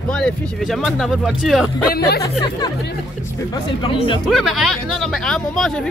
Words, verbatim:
Bon les filles, je vais jamais monter dans votre voiture. Mais moi je sais. Je vais passer le permis bientôt. Oui mais à, non non mais à un moment j'ai vu